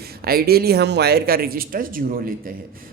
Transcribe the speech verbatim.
Ideally हम wire का resistance zero लेते हैं।